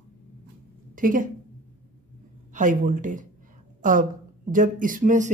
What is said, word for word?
ठीक है, high voltage. अब जब इसमें से